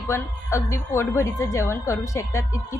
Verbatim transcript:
पण अगदी पोटभरीचं जेवण करू शकतात, इतकी